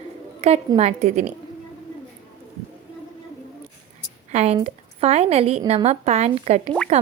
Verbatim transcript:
Cut ಮಾಡ್ತಿದ್ದೀನಿ. And finally ನಮ್ಮ PAN cutting